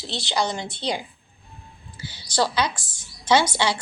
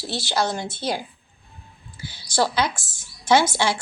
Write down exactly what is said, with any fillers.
to each element here. So x times x